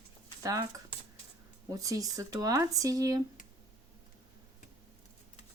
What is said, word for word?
Так, у цій ситуації